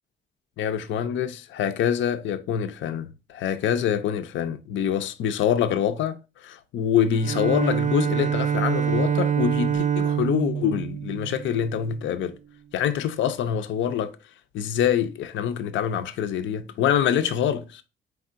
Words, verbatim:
يا باشمهندس، هكذا يكون الفن، هكذا يكون الفن بيوص... بيصور لك الواقع، وبيصور لك الجزء اللي انت غافل عنه في الواقع، وبيديك حلول للمشاكل اللي انت ممكن تقابلها. يعني انت شفت اصلا هو صور لك ازاي احنا ممكن نتعامل مع مشكله زي ديت، وانا ما مليتش خالص.